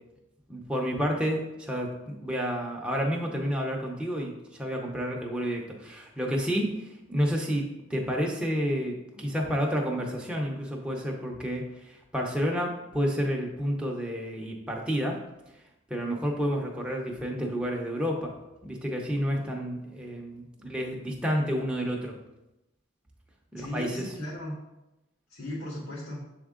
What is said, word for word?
Por mi parte, ya voy a. Ahora mismo termino de hablar contigo y ya voy a comprar el vuelo directo. Lo que sí, no sé si te parece, quizás para otra conversación, incluso puede ser porque Barcelona puede ser el punto de partida, pero a lo mejor podemos recorrer diferentes lugares de Europa. Viste que allí no es tan eh, le- distante uno del otro, los Sí, sí, países. claro. Sí, por supuesto.